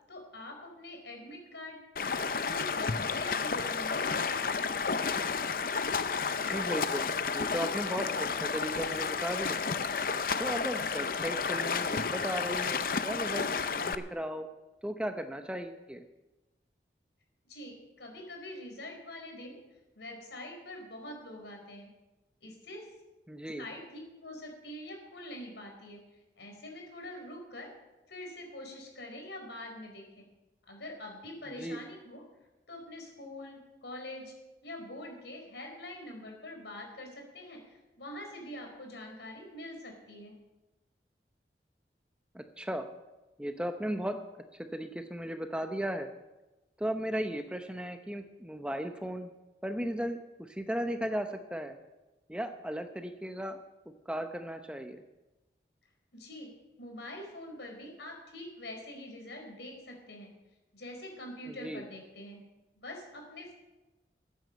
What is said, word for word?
तो आप अपने एडमिट कार्ड बिल्कुल, ये तो आपने बहुत अच्छा तरीका मुझे बता दिया। तो अगर वेबसाइट खोलने में दिक्कत आ रही है या रिजल्ट दिख रहा हो तो क्या करना चाहिए? जी, कभी-कभी रिजल्ट वाले दिन वेबसाइट पर बहुत लोग आते हैं। इससे स- जी। साइट धीमी हो सकती है या खुल नहीं पाती है। ऐसे में थोड़ा रुक कर फिर से कोशिश करें या बाद में देखें। अगर अब भी जी। परेशानी हो, तो अपने स्कूल, कॉलेज या बोर्ड के हेल्पलाइन नंबर पर बात कर सकते हैं। वहां से भी आपको जानकारी मिल सकती है। अच्छा, ये तो आपने बहुत अच्छे तरीके से मुझे बता दिया है। तो अब मेरा ये प्रश्न है कि मोबाइल फ़ोन पर भी रिज़ल्ट उसी तरह देखा जा सकता है या अलग तरीके का उपकार करना चाहिए? जी, मोबाइल फ़ोन पर भी आप ठीक वैसे ही रिज़ल्ट देख सकते हैं, जैसे कंप्यूटर जी। पर देखते हैं। बस अपने